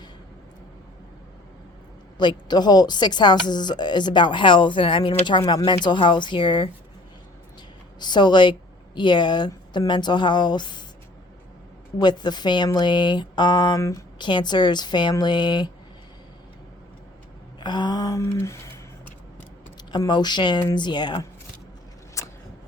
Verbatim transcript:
Like, the whole six houses is, is about health. And, I mean, we're talking about mental health here. So, like, yeah, the mental health with the family. Um, Cancer's family. Um, emotions, yeah.